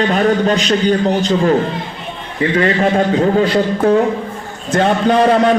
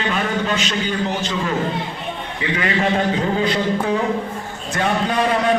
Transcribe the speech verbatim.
ভারতবর্ষে গিয়ে পৌঁছবো, কিন্তু এই কথা ধ্রুব সত্য যে আপনার আমার